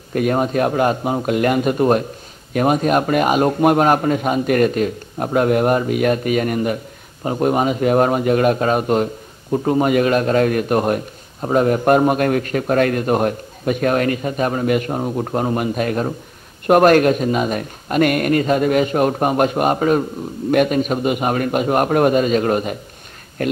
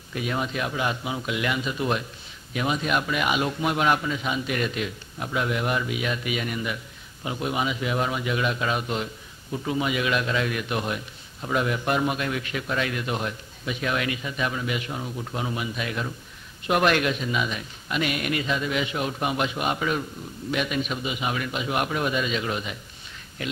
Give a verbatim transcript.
કે જેમાંથી આપણા આત્માનું કલ્યાણ થતું હોય, જેમાંથી આપણે આ લોકમાં પણ આપણને શાંતિ રહેતી હોય. આપણા વ્યવહાર બીજા ત્રીજાની અંદર પણ કોઈ માણસ વ્યવહારમાં ઝઘડા કરાવતો હોય, કુટુંબમાં ઝઘડા કરાવી દેતો હોય, આપણા વેપારમાં કંઈ વિક્ષેપ કરાવી દેતો હોય, પછી હવે એની સાથે આપણે બેસવાનું ઉઠવાનું મન થાય ખરું? સ્વાભાવિક હશે ના થાય. અને એની સાથે બેસવા ઉઠવામાં પાછું આપણે બે ત્રણ શબ્દો સાંભળીને પાછું આપણે વધારે ઝઘડો થાય.